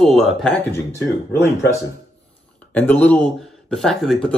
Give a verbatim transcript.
Uh, packaging too, really impressive. And the little, the fact that they put those